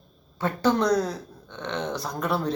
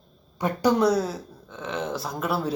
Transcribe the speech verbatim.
പെട്ടെന്ന് സങ്കടം വരിക.